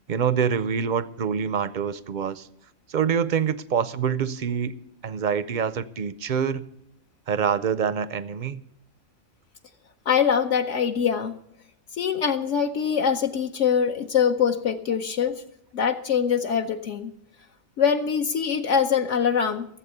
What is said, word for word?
You know, they reveal what truly matters to us. So, do you think it's possible to see anxiety as a teacher rather than an enemy? I love that idea. Seeing anxiety as a teacher, it's a perspective shift that changes everything. When we see it as an alarm,